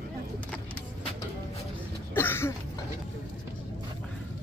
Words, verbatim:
(no speech)